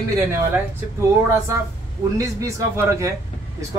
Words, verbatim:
भी रहने वाला है, सिर्फ थोड़ा सा उन्नीस बीस का फर्क है। इसको